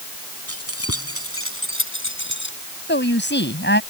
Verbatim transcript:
So you see, I